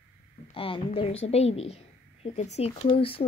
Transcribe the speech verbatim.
And there's a baby. You can see closely.